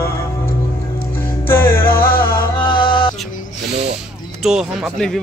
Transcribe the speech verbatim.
चलो तो हम अपने